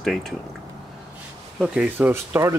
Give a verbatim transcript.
Stay tuned. Okay, so I've started